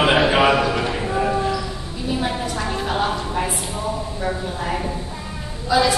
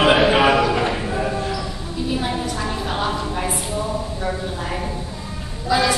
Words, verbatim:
that God was with me. You mean like the time you fell off your bicycle, you broke your leg? Or the